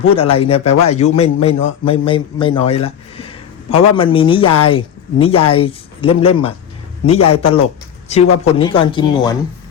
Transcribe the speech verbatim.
พูดอะไรเนี่ยแปลว่าอายุไม่ไม่น้อยไม่ไม่ไม่น้อยละเพราะว่ามันมีนิยายนิยายเล่มๆอ่ะนิยายตลกชื่อว่าพลนิกรกิมหนวน